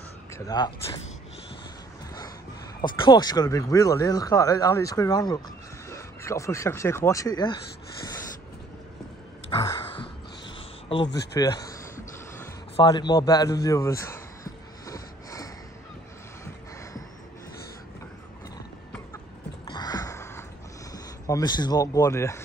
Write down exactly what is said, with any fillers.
Look at that. Of course you've got a big wheel on here, look at that, how it's going around, look. It's got a full check so you can watch it, yes. I love this pier. I find it more better than the others. My missus won't go on here.